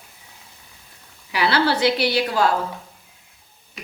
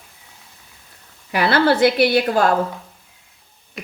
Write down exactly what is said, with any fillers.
है ना मज़े के ये कबाब।